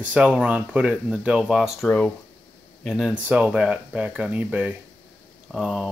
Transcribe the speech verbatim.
Celeron, put it in the Del Vostro, and then sell that back on eBay. Um,